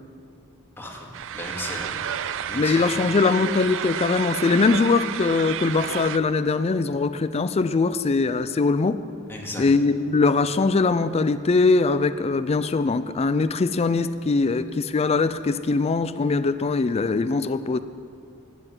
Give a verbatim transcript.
Mais il a changé la mentalité carrément. C'est les mêmes joueurs que, que le Barça avait l'année dernière. Ils ont recruté un seul joueur, c'est euh, c'est Olmo. Et Exact. il leur a changé la mentalité avec, euh, bien sûr, donc, un nutritionniste qui, euh, qui suit à la lettre qu'est-ce qu'ils mangent, combien de temps ils, euh, ils vont se reposer.